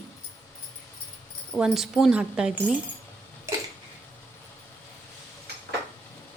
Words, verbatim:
ಒಂದು ಸ್ಪೂನ್ ಹಾಕ್ತಾಯಿದ್ದೀನಿ.